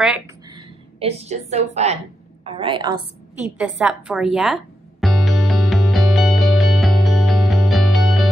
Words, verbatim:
brick. It's just so fun. All right, I'll speed this up for you.